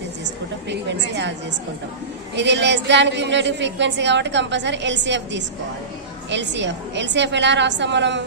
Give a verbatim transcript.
చేసుకుంటాం, frequency add చేసుకుంటాం. ఇది లెస్ దాన్ క్యూములేటివ్ ఫ్రీక్వెన్సీ కాబట్టి కంపల్సరీ ఎల్సీఎఫ్ తీసుకోవాలి. ఎల్సీఎఫ్ ఎల్సీఎఫ్ ఎలా రాస్తాం మనం?